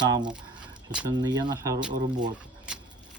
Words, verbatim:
само, що це не є наша робота.